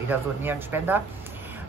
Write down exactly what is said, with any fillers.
Wieder so Nierenspender.